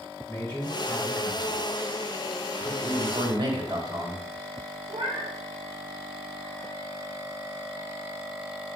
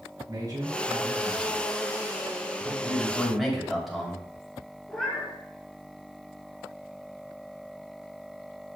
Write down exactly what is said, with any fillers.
Major? Before you make it that long.